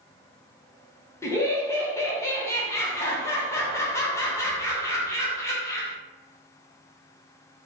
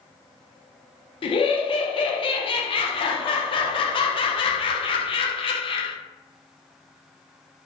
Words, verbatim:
(no speech)